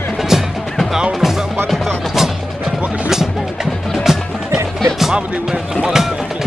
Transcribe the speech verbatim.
I don't know nothing about you talking about. Fucking Super Bowl. Mama did win the motherfucker.